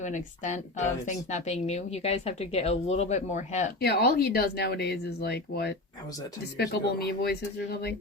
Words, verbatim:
to an extent of things not being new. You guys have to get a little bit more hip. Yeah, all he does nowadays is like what? How was that? Despicable Me voices or something.